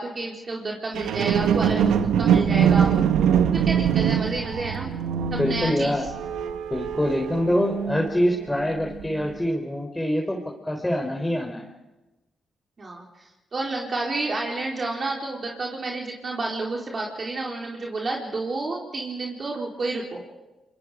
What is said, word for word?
क्योंकि इसका उधर का मिल जाएगा, वो वाला का मिल जाएगा, फिर क्या दिक्कत है, मजे मजे है ना सब नया चीज। बिल्कुल एकदम, देखो हर चीज ट्राई करके हर चीज घूम के ये तो पक्का से आना ही आना है। हाँ, तो और लंकावी आइलैंड जाओ ना, तो उधर का तो मैंने जितना बाल लोगों से बात करी ना, उन्होंने मुझे बोला दो तीन दिन तो रुको ही रुको।